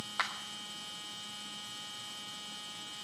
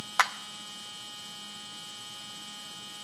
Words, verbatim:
(no speech)